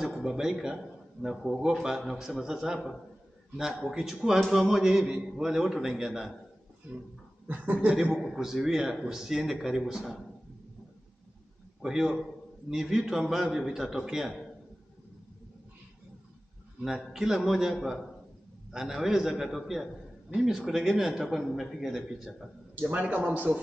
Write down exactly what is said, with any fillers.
kubabaika na kuogopa na kusema sasa hapa, na ukichukua hatua moja hivi wale wote wanaingia ndani. Jaribu kukuzuia usiende karibu sana. Kwa hiyo ni vitu ambavyo vitatokea, na kila mmoja hapa anaweza katokea. Mimi sikutegemea nitakuwa nimepiga ile picha hapa. Jamani, kama msofu